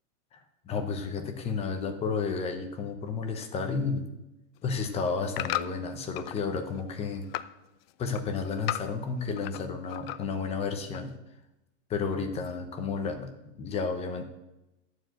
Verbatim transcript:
No, pues fíjate que una vez la probé allí como por molestar y pues estaba bastante buena, solo que ahora como que pues apenas la lanzaron, como que lanzaron una, una buena versión, pero ahorita como la, ya obviamente.